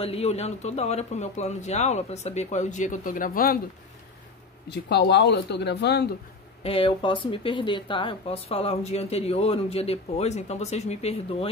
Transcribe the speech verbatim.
ali olhando toda hora pro meu plano de aula para saber qual é o dia que eu tô gravando, de qual aula eu tô gravando, é, eu posso me perder, tá? Eu posso falar um dia anterior, um dia depois, então vocês me perdoem.